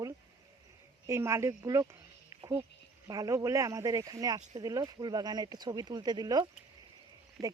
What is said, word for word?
ফুল। এই মালিকগুলো খুব ভালো বলে আমাদের এখানে আসতে দিল, ফুল বাগানে একটু ছবি তুলতে দিল।